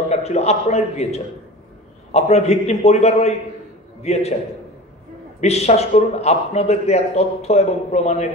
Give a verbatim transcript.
সরকার ছিল, আপনারাই দিয়েছেন, আপনারা ভিকটিম পরিবাররাই দিয়েছেন। বিশ্বাস করুন, আপনাদের দেয়া তথ্য এবং প্রমাণের